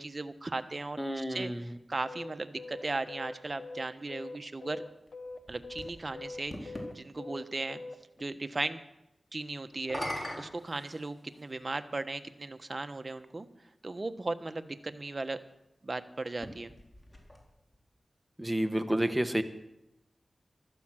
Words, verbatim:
चीज़ें वो खाते हैं, और उससे हुँ। काफ़ी मतलब दिक्कतें आ रही हैं। आजकल आप जान भी रहे हो कि शुगर मतलब चीनी खाने से, जिनको बोलते हैं जो रिफाइंड चीनी होती है, उसको खाने से लोग कितने बीमार पड़ रहे हैं, कितने नुकसान हो रहे हैं उनको। तो वो बहुत मतलब दिक्कत में ये वाला बात पड़ जाती है। जी, बिल्कुल देखिए सही